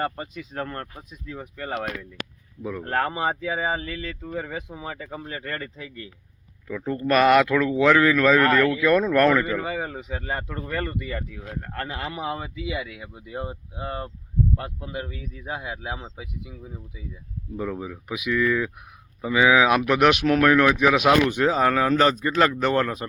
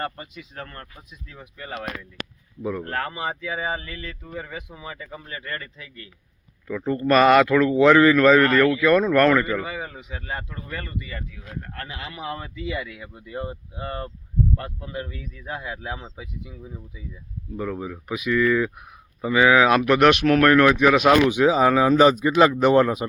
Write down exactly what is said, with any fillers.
પચીસ પચીસ દિવસ પહેલા વાવેલી. બરોબર. એટલે આમાં અત્યારે આ લીલી તુવેર વેચવા માટે કમ્પ્લીટ રેડી થઈ ગઈ. તો ટૂંકમાં આ થોડુંક વરવીને વાવેલી એવું કહેવાનું ને, વાવણી પહેલા વાવેલું છે એટલે આ થોડુંક વહેલું તૈયાર થયું. એટલે અને આમાં હવે તૈયારી છે બધી. હવે પાંચ પંદર વીસ દી જાય એટલે આમાં પછી ચીંગુને એવું થઈ જાય. બરોબર. પછી તમે આમ તો દસમો મહિનો અત્યારે ચાલુ છે અને અંદાજ કેટલાક દવાના